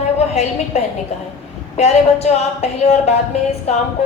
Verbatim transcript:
है वो हेलमेट पहनने का है। प्यारे बच्चों, आप पहले और बाद में इस काम को